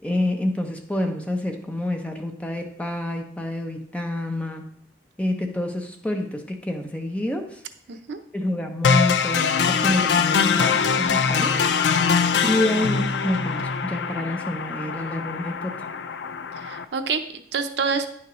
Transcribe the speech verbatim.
Eh, entonces podemos hacer como esa ruta de Paipa, de Oitama, eh, de todos esos pueblitos que quedan seguidos. Ujú. Pues jugamos y de ahí nos vamos ya para la zona de la laguna de Totá. Ok, entonces todo es